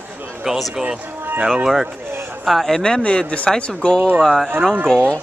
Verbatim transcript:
Goal's a goal. That'll work. Uh, and then the decisive goal, uh, an own goal,